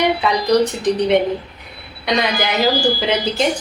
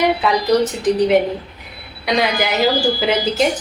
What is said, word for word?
কালকেও ছুটি দিবেনি না। যাই হোক দুপুরের দিকে